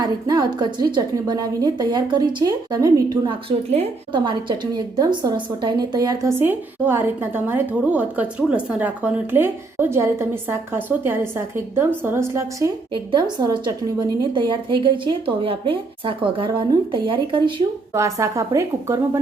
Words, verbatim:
આ રીતના અધકચરી ચટણી બનાવીને તૈયાર કરી છે। તમે મીઠું નાખશો એટલે તમારી ચટણી એકદમ સરસ વટાઈને તૈયાર થશે। તો આ રીતના તમારે થોડું અધકચરું લસણ રાખવાનું, એટલે તો જ્યારે તમે શાક ખાશો ત્યારે શાક એકદમ સરસ લાગશે। એકદમ સરસ ચટણી બનીને તૈયાર થઈ ગઈ છે। તો હવે આપણે શાક વઘારવાની તૈયારી કરીશું। તો આ શાક આપણે કુકરમાં